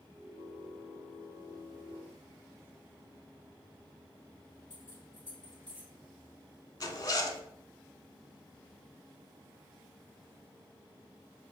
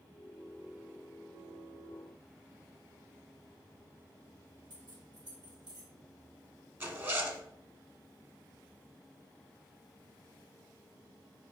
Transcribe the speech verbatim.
(no speech)